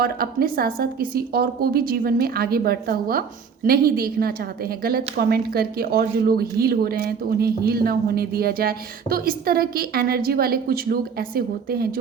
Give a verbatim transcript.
और अपने साथ साथ किसी और को भी जीवन में आगे बढ़ता हुआ नहीं देखना चाहते हैं। गलत कमेंट करके और जो लोग हील हो रहे हैं तो उन्हें हील ना होने दिया जाए। तो इस तरह की एनर्जी वाले कुछ लोग ऐसे होते हैं जो